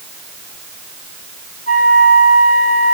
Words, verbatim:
(no speech)